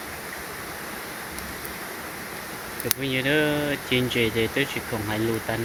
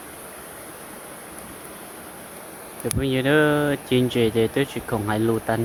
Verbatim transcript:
Thì bây giờ nó chuyên chế để tôi chỉ không hay lưu tận